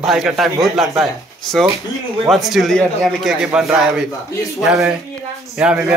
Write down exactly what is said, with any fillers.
भाई का टाइम बहुत लगता है। सो व्हाट्स टू लिया यहाँ में क्या क्या बन रहा है अभी, यहाँ में यहाँ में